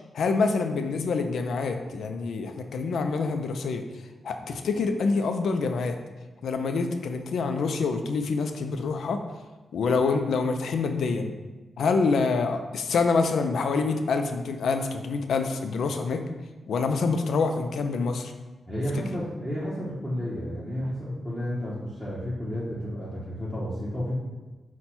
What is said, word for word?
هل مثلا بالنسبة للجامعات، يعني احنا اتكلمنا عن المنهج الدراسية، ه- تفتكر انهي افضل جامعات؟ احنا لما جيت اتكلمتني عن روسيا وقلت لي في ناس كتير بتروحها ولو لو مرتاحين ماديا، هل آه، السنة مثلا بحوالي مئة ألف مئتين ألف ثلاثمئة ألف الدراسة هناك، ولا مثلا بتتراوح من كام بالمصري هي تفتكر؟ حسب هي حسب الكلية، يعني هي حسب الكلية اللي انت هتخشها. في كليات بتبقى تكلفتها بسيطة، وفي